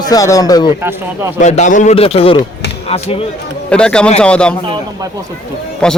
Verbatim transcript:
আধা ঘন্টা হইব ভাই। ডাবল বডির একটা গরু, এটা কেমন চাওয়া দাম?